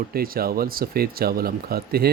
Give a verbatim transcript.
मोटे चावल सफ़ेद चावल हम खाते हैं।